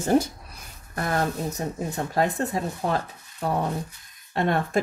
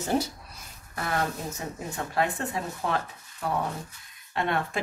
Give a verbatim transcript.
isn't um, in some in some places, haven't quite gone enough. But